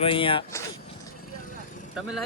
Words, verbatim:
અહીંયા તમે